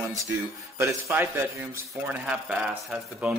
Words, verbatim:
ones do. But it's five bedrooms, four and a half baths, has the bone